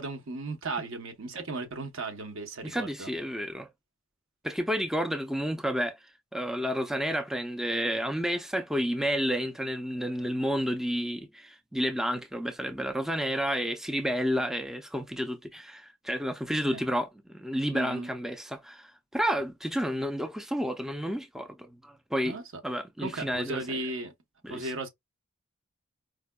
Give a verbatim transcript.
un, un taglio, mi, mi sa che vuole per un taglio in Bessa, Mi sa di sì, è vero. Perché poi ricordo che comunque, vabbè, eh, la Rosanera prende Ambessa e poi Mel entra nel, nel- nel mondo di, di LeBlanc, che vabbè sarebbe la Rosanera, e si ribella e sconfigge tutti. Cioè, non sconfigge tutti, però mh, libera anche Mm, Ambessa. Però, ti giuro, non, ho questo vuoto, non, non mi ricordo. non Poi, lo so. vabbè, il Comunque, a finale della proposito serie, di, a proposito di bellissimo. Ros-